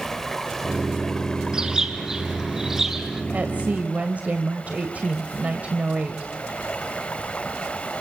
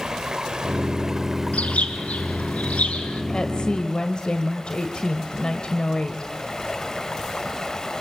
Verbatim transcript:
At sea, Wednesday, March eighteenth, nineteen oh eight.